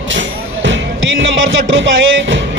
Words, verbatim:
तीन नंबरचा ट्रूप आहे